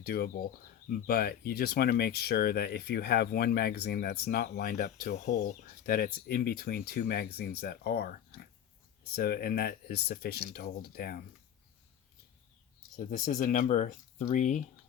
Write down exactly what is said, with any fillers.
doable. But you just want to make sure that if you have one magazine that's not lined up to a hole, that it's in between two magazines that are. So, and that is sufficient to hold it down. So this is a number three